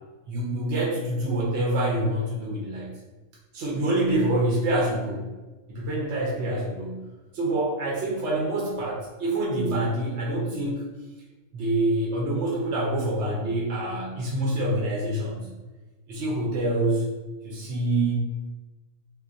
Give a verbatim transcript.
you you get to do whatever you want to do with the light. So you only pay for it's pay as you go. The prepaid meter is pay as you go. So, but I think for the most part, even the band A, I don't think they, although most people that go for band A are is mostly organizations. You see hotels, you see